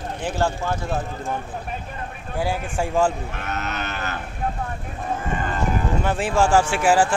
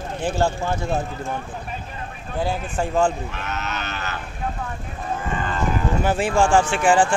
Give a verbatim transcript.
एक लाख पाँच हज़ार की डिमांड कर रहे हैं, कह रहे हैं कि साहिवाल ब्रीड है। तो मैं वही बात आपसे कह रहा था